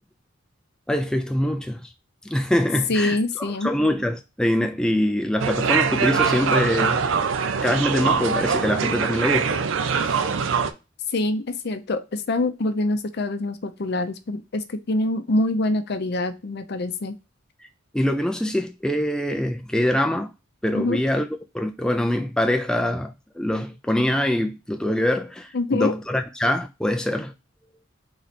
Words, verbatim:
Ay, es que he visto muchas. Sí, Son, sí. son muchas. Y, ne- y las plataformas que utilizo siempre, cada vez meten más porque parece que a la gente también le gusta. Sí, es cierto, están volviéndose cada vez más populares, pero es que tienen muy buena calidad, me parece. Y lo que no sé si es eh, que hay drama, pero vi Ujú, algo, porque bueno, mi pareja lo ponía y lo tuve que ver. ujú. Doctora Cha, puede ser.